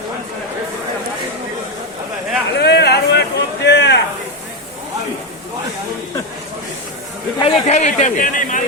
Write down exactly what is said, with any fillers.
ઠાવી ઠાવી ઠાવી